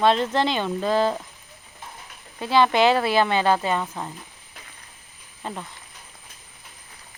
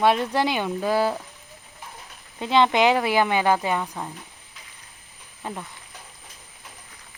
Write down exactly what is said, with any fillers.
വഴുതനയുണ്ട്. പിന്നെ ആ പേരറിയാൻ മേലാത്ത ആ സാധനം കണ്ടോ,